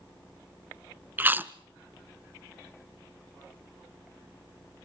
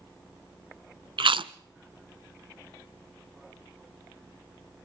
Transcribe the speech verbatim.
(no speech)